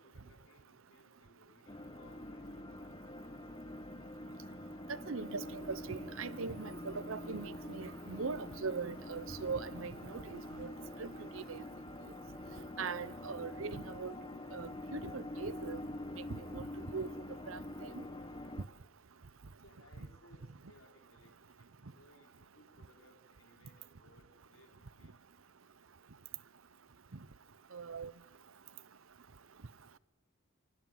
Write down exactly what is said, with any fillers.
That's an interesting question. I think my photography makes me more observant, uh, so I might notice more descriptive details in books. And uh, reading about uh, beautiful places make me want to go photograph them. Uh,